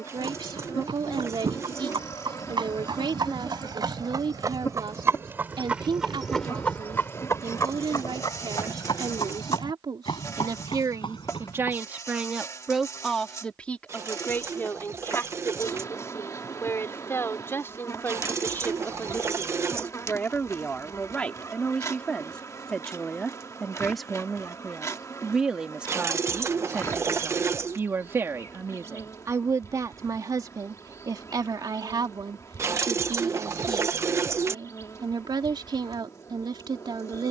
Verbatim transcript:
grapes purple and ready to eat, and there were great masses of snowy pear blossoms, and pink apple blossoms, and golden ripe pears, and rosy apples. In a fury, the giant sprang up, broke off the peak of a great hill, and cast it into the sea, where it fell just in front of the ship of Odysseus. "Wherever we are, we'll write and always be friends," said Julia, and Grace warmly acquiesced. "Really, Miss Crosby," said Isabel, "you are very amusing." "I would that my husband, if ever I have one, should be as he." And her brothers came out and lifted down the lid.